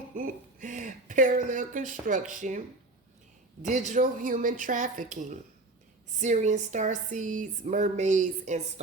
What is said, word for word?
parallel construction, digital human trafficking, Syrian starseeds, mermaids, and stars.